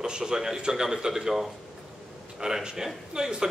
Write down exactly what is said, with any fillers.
rozszerzenia i wciągamy wtedy go ręcznie. No i